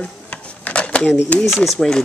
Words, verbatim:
And the easiest way to